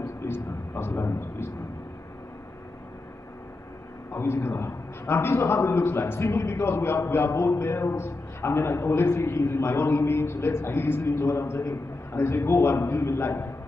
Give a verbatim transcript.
Krishna, Rasa Gandhas Krishna. How easy is that? Now this is how it looks like. Simply because we are we are both males, and then I, oh let's say he's in my own image, let's I listen to what I'm saying, and I say go and deal with life.